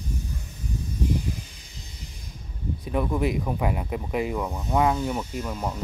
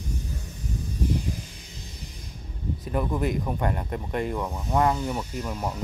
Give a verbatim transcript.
Xin lỗi quý vị, không phải là cây một cây hoang, nhưng mà khi mà mọi người